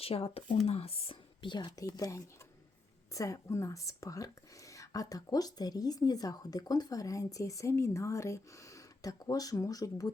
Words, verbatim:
чат у нас п'ятий день. Це у нас парк, а також це різні заходи, конференції, семінари. Також можуть бути